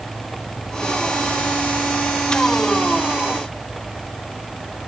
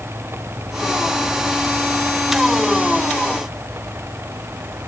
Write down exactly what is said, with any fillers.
(no speech)